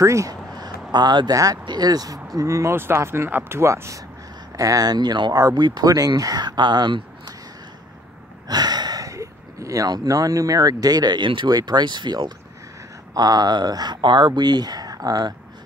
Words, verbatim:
tree, uh, that is most often up to us. And, you know, are we putting, um, you know, non-numeric data into a price field? Uh, are we uh,